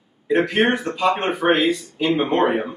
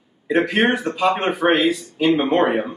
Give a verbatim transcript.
It appears the popular phrase, in memoriam,